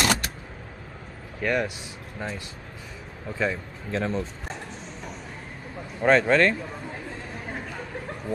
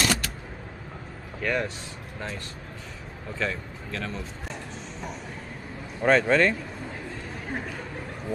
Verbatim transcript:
Yes, nice. Okay, I'm gonna move. Alright, ready?